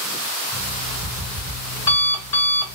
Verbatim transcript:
(no speech)